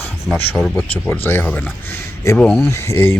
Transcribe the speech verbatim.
আপনার সর্বোচ্চ পর্যায়ে হবে না। এবং এই